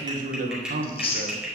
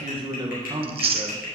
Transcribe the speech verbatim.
usually will come to